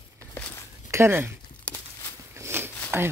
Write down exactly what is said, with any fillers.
Kind of